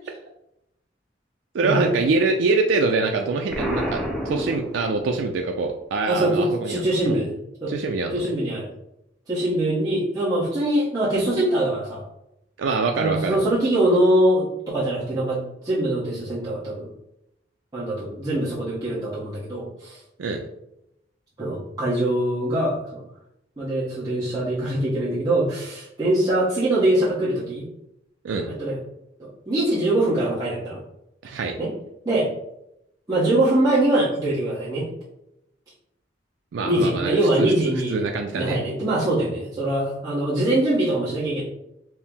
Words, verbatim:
それはなんか言える、言える程度で、なんかどの辺に、なんか都心、あの、都心部というかこう、ああ、そう、あの、あそこにある。中心部。中心部にある中の。心部にある。中心部に、あまあ普通になんかテストセンターだからさ、まあ、わかあの、その、るわかる。その企業のとかじゃなくて、なんか全部のテストセンターが多分、あるんだと、全部そこで受けるんだと思うんだけど、うん。あの、会場が、そうまで、そう、電車で行かなきゃいけないんだけど、電車、次の電車が来るとき、うん。えっとね、にじじゅうごふんからの回だったの。はい。ね。で、まあじゅうごふんまえには行っといてくださいね。2時、まあまあまあ、なんか要は普通、普2通、時に、普通な感じだね。はいね。まあそうだよね。それは、あの、事前準備とかもしなきゃいけない。